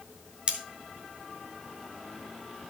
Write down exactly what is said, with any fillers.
(no speech)